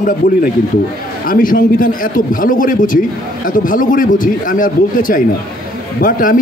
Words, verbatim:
আমরা বলি না, কিন্তু আমি সংবিধান এত ভালো করে বুঝি এত ভালো করে বুঝি আমি আর বলতে চাই না, বাট আমি